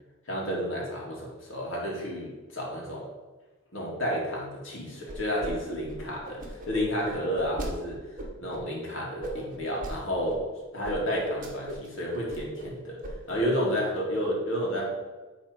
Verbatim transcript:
像要珍珠奶茶或什么时候，他就去找那种那种代糖的汽水，就是它其实是零卡的，就零卡可乐啊，或是那种零卡的饮料，然后它有代糖的关系，所以会甜甜的。然后有一种在喝，有有一种在